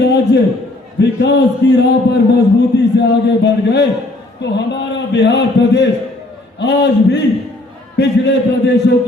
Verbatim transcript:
राज्य विकास की राह पर मजबूती से आगे बढ़ गए तो हमारा बिहार प्रदेश आज भी पिछड़े प्रदेशों